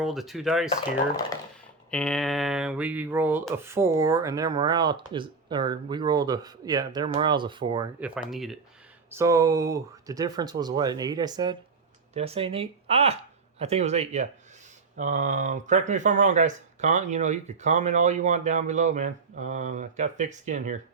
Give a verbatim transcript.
Roll the two dice here, and we rolled a four, and their morale is, or we rolled a, yeah, their morale is a four if I need it. So the difference was what, an eight? I said. Did I say an eight? Ah, I think it was eight. Yeah. Um, correct me if I'm wrong, guys. Com you know, you could comment all you want down below, man. Um, I've got thick skin here.